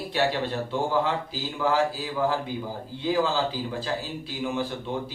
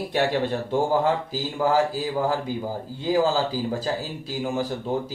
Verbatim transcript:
क्या क्या बचा, दो बाहर, तीन बाहर, ए बाहर, बी बाहर, ये वाला तीन बचा। इन तीनों में से दो